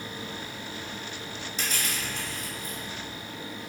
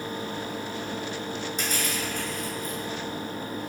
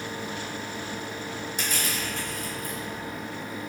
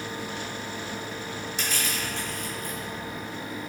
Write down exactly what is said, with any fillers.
(no speech)